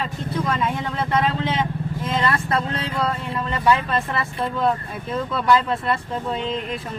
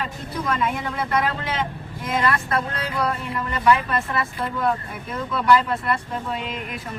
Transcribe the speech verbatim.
কিছু নাই এনে বলে তারা বলে রাস্তা বলে এনে বলে বাইপাস রাস্তা হইব, কেউ কেউ বাইপাস রাস্তা হইব এই